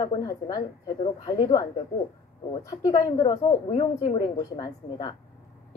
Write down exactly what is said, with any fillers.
하곤 하지만 제대로 관리도 안 되고 또 찾기가 힘들어서 무용지물인 곳이 많습니다.